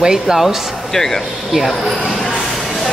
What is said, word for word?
Weight loss. There you go. Yeah.